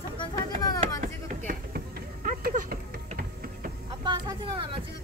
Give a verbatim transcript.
잠깐 사진 하나만 찍을게. 아 뜨거. 아빠 사진 하나만 찍을게.